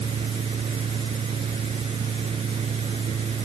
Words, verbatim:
(no speech)